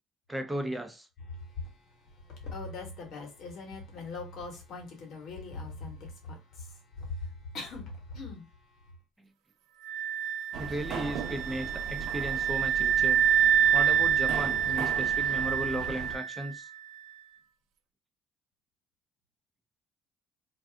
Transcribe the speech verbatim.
Trattorias. Oh, that's the best, isn't it? When locals point you to the really authentic spots. It really is. It makes the experience so much richer. What about Japan? Any specific memorable local attractions?